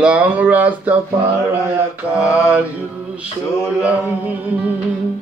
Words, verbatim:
Long Rastafari, I call you so long.